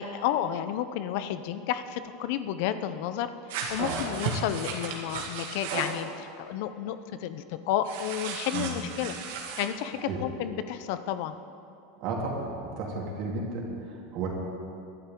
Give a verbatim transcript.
آآ آه، يعني ممكن الواحد ينجح في تقريب وجهات النظر، وممكن نوصل ل لم مكان يعني نق نقطة التقاء ونحل المشكلة، يعني دي حاجات اهم. ممكن بتحصل طبعًا. آه طبعًا، بتحصل كتير جدًا. هو